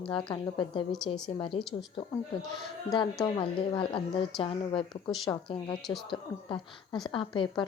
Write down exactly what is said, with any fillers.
ఇంకా కళ్ళు పెద్దవి చేసి మరీ చూస్తూ ఉంటుంది. దాంతో మళ్ళీ వాళ్ళందరూ జాను వైపుకు షాకింగ్గా చూస్తూ ఉంటారు. ఆ పేపర్